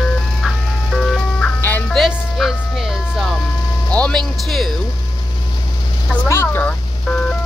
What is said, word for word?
And this is his um, Alming two speaker.